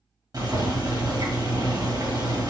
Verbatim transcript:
(no speech)